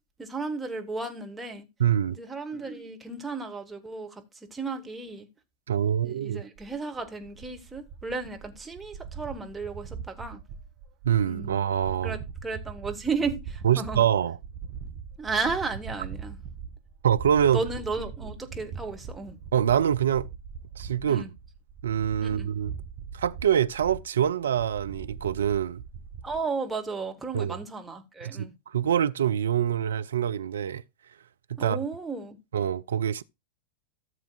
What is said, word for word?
이제 사람들을 모았는데 음. 이제 사람들이 괜찮아가지고 같이 팀하기 오. 이제 이렇게 회사가 된 케이스? 원래는 약간 취미처럼 만들려고 했었다가 음. 음 와. 그랬, 그랬던 거지. 멋있다. 아 아니야 아니야. 어, 그러면 너는 너는 어떻게 하고 있어? 어. 어, 나는 그냥 지금 응, 응, 응. 음, 학교에 창업 지원단이 있거든. 어 맞아. 그런 거 어, 많잖아 학교에. 그치. 응. 그거를 좀 이용을 할 생각인데 일단 오. 어, 거기에 시-